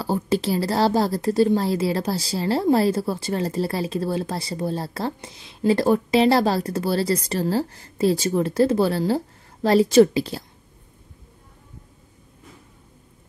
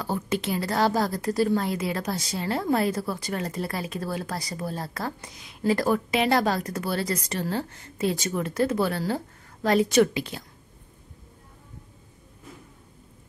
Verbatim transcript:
ഒട്ടിക്കേണ്ടത്. ആ ഭാഗത്ത് ഇതൊരു മൈദയുടെ പശയാണ്. മൈദ കുറച്ച് വെള്ളത്തിൽ കലക്കി ഇതുപോലെ പശ പോലെ ആക്കാം. എന്നിട്ട് ഒട്ടേണ്ട ആ ഭാഗത്ത് ഇതുപോലെ ജസ്റ്റ് ഒന്ന് തേച്ച് കൊടുത്ത് ഇതുപോലെ ഒന്ന് വലിച്ചൊട്ടിക്കാം.